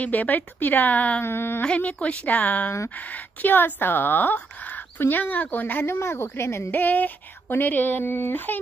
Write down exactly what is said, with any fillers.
매발톱이랑 할미꽃이랑 키워서 분양하고 나눔하고 그랬는데 오늘은 할미